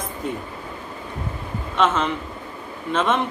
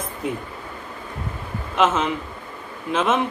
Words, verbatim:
अहम नवम